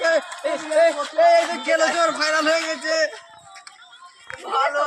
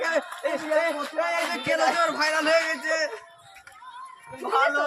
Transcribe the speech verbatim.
Viral হয়ে গেছে ভালো।